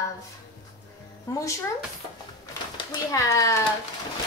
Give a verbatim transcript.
mushrooms. We have